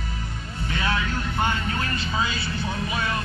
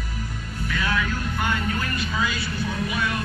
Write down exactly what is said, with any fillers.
May our youth find new inspiration for loyal